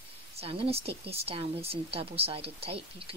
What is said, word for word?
So I'm going to stick this down with some double-sided tape. You can